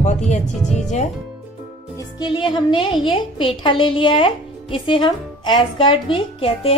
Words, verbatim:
बहुत ही अच्छी चीज है। इसके लिए हमने ये पेठा ले लिया है, इसे हम एसगार्ड भी कहते हैं।